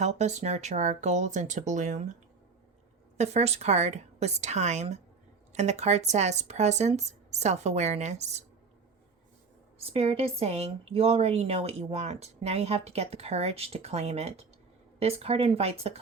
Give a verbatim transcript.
help us nurture our goals into bloom. The first card was Time, and the card says Presence, Self-Awareness. Spirit is saying, you already know what you want. Now you have to get the courage to claim it. This card invites the